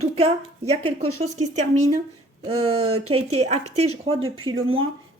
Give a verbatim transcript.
tout cas, il y a quelque chose qui se termine, euh, qui a été acté, je crois, depuis le mois